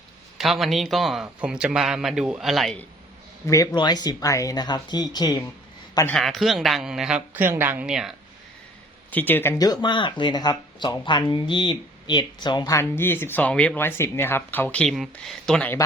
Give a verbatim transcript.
ครับวันนี้ก็ผมจะมามาดูอะไหล่เวฟร้อยสิบไอนะครับที่เคลมปัญหาเครื่องดังนะครับเครื่องดังเนี่ยที่เจอกันเยอะมากเลยนะครับสองพันยี่สิบเอ็ด สองพันยี่สิบสองเวฟร้อยสิบเนี่ยครับเขาเคลมตัวไหนบ้าง